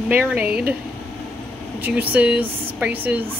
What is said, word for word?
marinade, juices, spices.